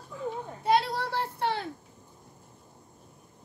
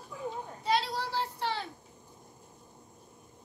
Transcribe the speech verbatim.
Daddy, one last time.